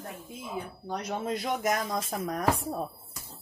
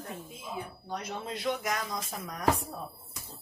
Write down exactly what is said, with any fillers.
Da pia, nós vamos jogar a nossa massa, ó.